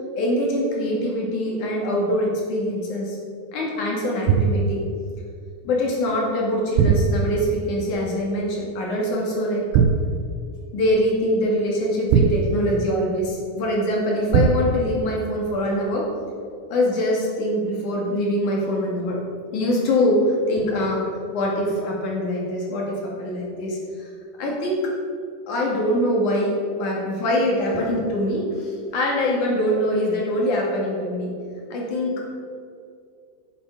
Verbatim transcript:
engage in creativity and outdoor experiences and hands-on activity. But it's not about children's nowadays, we can see, as I mentioned, adults also, like, they rethink the relationship with technology always. For example, if I want to leave my phone for an hour, I just think before leaving my phone an hour. I used to think, uh, what if happened like this? What if happened like this? I think I don't know why why, why it happening to me, and I even don't know is that only happening to me. I think